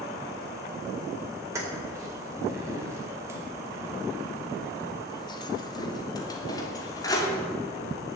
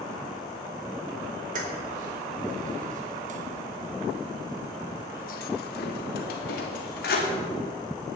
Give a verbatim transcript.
(no speech)